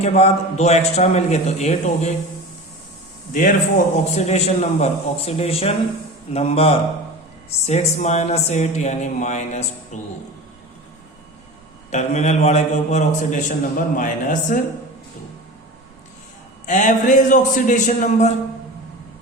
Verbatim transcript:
के बाद दो एक्स्ट्रा मिल गए तो एट हो गए। Therefore oxidation number oxidation number six minus eight यानी माइनस टू। टर्मिनल वाले के ऊपर oxidation number minus two. Average oxidation number